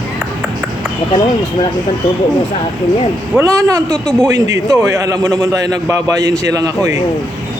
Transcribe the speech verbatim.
Baka naman, mas malaki pang tubo mo sa akin yan. Wala na ang tutubuhin dito eh. Alam mo naman tayo nagbabayin silang ako eh. Oo.